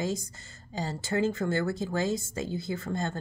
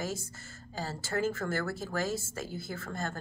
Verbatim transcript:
and turning from their wicked ways, that you hear from heaven